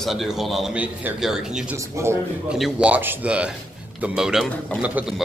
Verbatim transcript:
I do. Hold on. Let me here, Gary. Can you just hold, can you watch the the modem? I'm gonna put the modem.